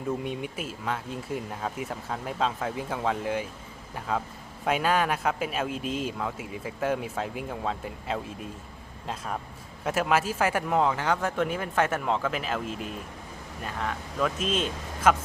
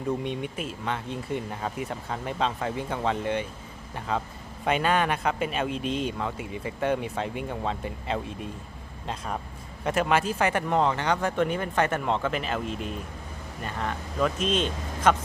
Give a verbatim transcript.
ดูมีมิติมากยิ่งขึ้นนะครับที่สำคัญไม่บังไฟวิ่งกลางวันเลยนะครับไฟหน้านะครับเป็น แอล อี ดี Multi Reflector มีไฟวิ่งกลางวันเป็น แอล อี ดี นะครับกระเถิบมาที่ไฟตัดหมอกนะครับตัวนี้เป็นไฟตัดหมอกก็เป็น แอล อี ดี นะฮะรถที่ขับ